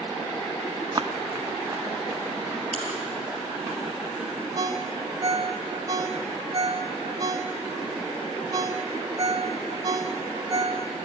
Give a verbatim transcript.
(no speech)